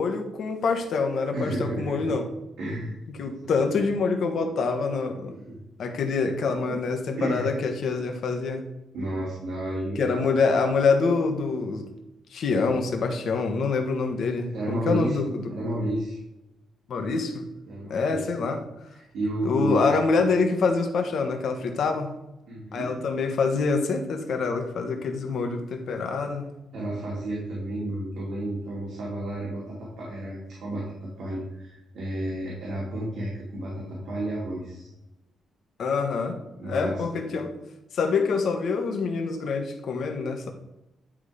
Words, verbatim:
molho com pastel, não era pastel com molho, não. Que o tanto de molho que eu botava no, aquele, aquela maionese temperada que a tiazinha fazia. Nossa, Que era a daí mulher, a mulher do, do Tião, Sebastião, não lembro o nome dele. é Como que é o nome Maurício. do, É do Maurício. Maurício? É É, sei Maurício. lá. E O, era a o. mulher dele que fazia os pastéis, né? Que ela fritava. Aí ela Uhum. também fazia, certeza que era ela que fazia aqueles molhos temperados. Ela fazia também, Bruno, que eu lembro que eu almoçava lá, era batata palha, era com a batata palha. É, era panqueca com batata palha e arroz. Aham. É, Nossa. porque tinha. Sabia que eu só via os meninos grandes comendo nessa.